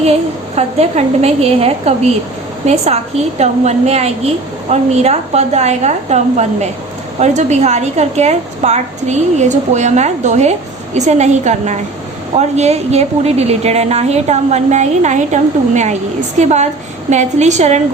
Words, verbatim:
ये पद्य खंड में ये है कबीर में साखी टर्म वन में आएगी और मीरा पद आएगा टर्म वन में। और जो बिहारी करके है पार्ट थ्री, ये जो पोयम है दोहे, इसे नहीं करना है और ये ये पूरी डिलीटेड है, ना ही टर्म वन में आएगी ना ही टर्म टू में आएगी। इसके बाद मैथिली शरण